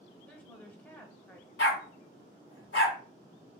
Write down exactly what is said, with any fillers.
There's Mother's cat, right?